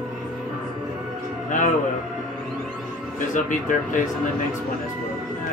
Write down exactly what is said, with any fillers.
Oh well. Guess I'll beat third place in the next one as well.